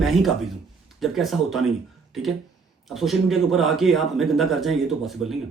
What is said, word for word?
मैं ही काबिज हूँ, जबकि ऐसा होता नहीं है। ठीक है, अब सोशल मीडिया के ऊपर आके आप हमें गंदा कर जाएंगे तो पॉसिबल नहीं है।